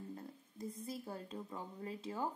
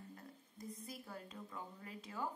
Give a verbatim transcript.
This is equal to probability of